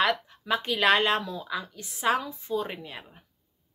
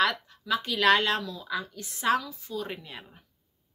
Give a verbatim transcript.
at makilala mo ang isang foreigner.